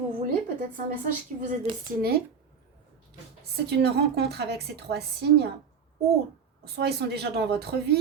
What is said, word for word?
vous voulez, peut-être c'est un message qui vous est destiné. C'est une rencontre avec ces trois signes, ou soit ils sont déjà dans votre vie,